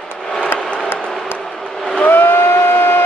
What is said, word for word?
(no speech)